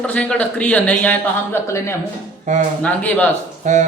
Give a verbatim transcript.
motorcycle ਟੱਕਰੀ ਜਾਂਦੇ ਹੀ ਆਏ ਤਾਂ ਸਾਨੂੰ ਚੱਕ ਲੈਨੇ ਆ ਮੂੰਹ ਹਾਂ ਨਾਂਗੇ ਬਸ ਹਾਂ